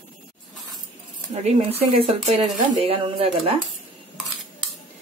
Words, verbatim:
ನೋಡಿ ಮೆಣಸಿನಕಾಯಿ ಸ್ವಲ್ಪ ಇರೋದ್ರಿಂದ ಬೇಗ ನುಣ್ಣಗಾಗಲ್ಲ.